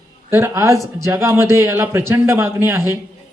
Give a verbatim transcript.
तर आज जगामध्ये याला प्रचंड मागणी आहे.